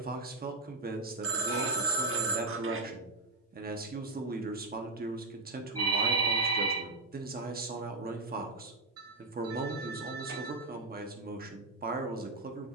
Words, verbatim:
Fox felt convinced that the village was somewhere in that direction, and as he was the leader, Spotted Deer was content to rely upon his judgment. Then his eyes sought out Running Fox, and for a moment he was almost overcome by his emotion. Fire was a clever